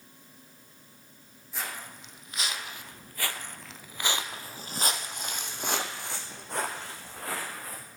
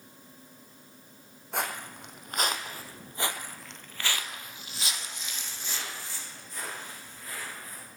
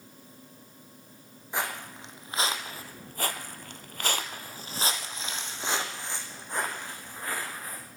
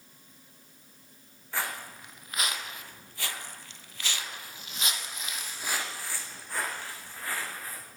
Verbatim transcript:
(no speech)